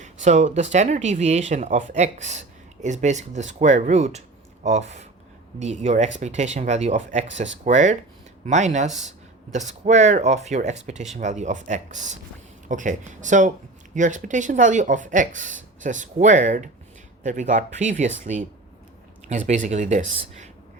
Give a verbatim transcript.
So the standard deviation of x is basically the square root of the your expectation value of x squared minus the square of your expectation value of x. Okay, so your expectation value of x squared that we got previously is basically this.